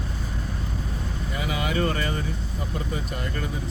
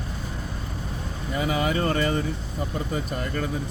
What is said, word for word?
ഞാൻ ആരും അറിയാതൊരു അപ്പുറത്തെ ചായക്കട